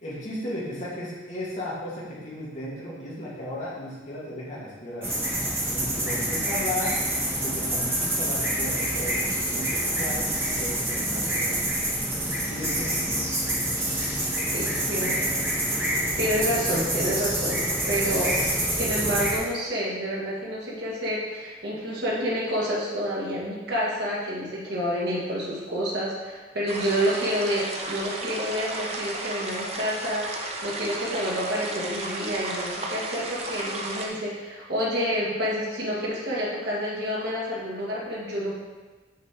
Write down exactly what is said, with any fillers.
El chiste de que saques esa cosa que tienes dentro y es la que ahora ni siquiera te deja respirar. Entonces, hablar, tienes razón, tienes razón, pero sin embargo no sé, de verdad que no sé qué hacer. Incluso él tiene cosas todavía en mi casa que dice que va a venir por sus cosas, pero yo no lo quiero ver, no lo quiero ver, no quiero que venga a mi casa, no quiero que se vuelva a aparecer en mi día, y no sé qué hacer porque él me dice, oye, pues si no quieres que vaya a tu casa, llévame a algún lugar, pero yo no